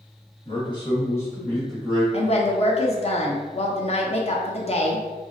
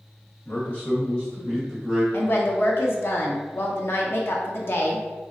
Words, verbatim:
Murchison was to meet the great. And when the work is done, won't the night make up for the day?